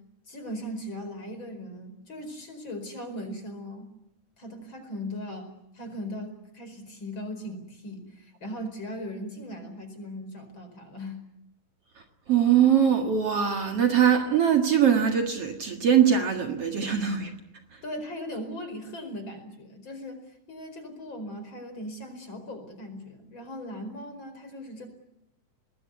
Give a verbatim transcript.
基本上只要来一个人，就是甚至有敲门声哦，他都他可能都要他可能都要开始提高警惕，然后只要有人进来的话，基本上就找不到他了。哦，哇，那他那基本上他就只只见家人呗，就相当于。对，他有点窝里横的感觉，就是因为这个布偶猫它有点像小狗的感觉，然后蓝猫呢，它就是这